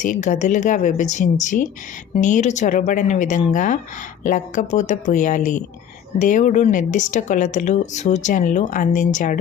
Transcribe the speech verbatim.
గదులుగా విభజించి నీరు చొరబడని విధంగా లక్కపోత పూయాలి. దేవుడు నిర్దిష్ట కొలతలు, సూచనలు అందించాడు.